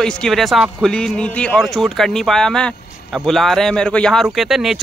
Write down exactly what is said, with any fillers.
तो इसकी वजह से आँख खुली नहीं थी और शूट कर नहीं पाया मैं। अब बुला रहे हैं मेरे को, यहाँ रुके थे नेचर